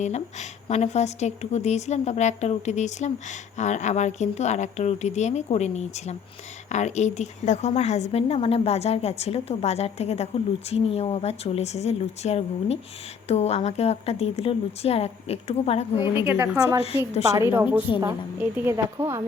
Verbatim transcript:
এলাম, মানে ফার্স্টে একটুকু দিয়েছিলাম, তারপরে একটা রুটি দিয়েছিলাম, আর আবার কিন্তু আর একটা রুটি দিয়ে আমি করে নিয়েছিলাম। আর এই দিক দেখো আমার হাজব্যান্ড না মানে বাজার গেছিলো, তো বাজার থেকে দেখো লুচি নিয়েও আবার চলে এসেছে, লুচি আর ঘুগনি। তো আমাকেও একটা দিয়ে দিল লুচি আর একটুকু পারা ঘুগনি। দেখো আমার কি বাড়ির অবস্থা, এইদিকে দেখো আমি